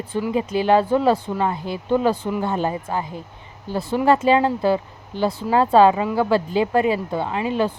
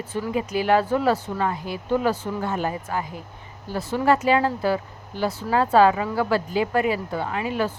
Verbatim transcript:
ठेचून घेतलेला जो लसूण आहे तो लसूण घालायचा आहे. लसूण घातल्यानंतर लसुणाचा रंग बदलेपर्यंत आणि लसूण